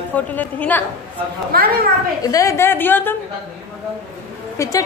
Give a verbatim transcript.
Photo लेते ही ना, इधर इधर दियो तुम पिक्चर।